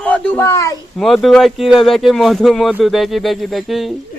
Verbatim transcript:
মধু ভাই মধু ভাই কি রে দেখি মধু মধু দেখি দেখি দেখি